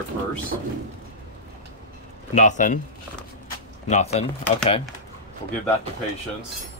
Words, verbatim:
First. Nothing. Nothing. Okay. We'll give that to patience.